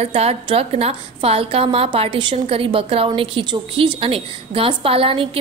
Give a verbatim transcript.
ટ્રકના ફાલકામાં partition કરી બકરાઓને ખીચોખીચ અને ઘાસપાલાની કે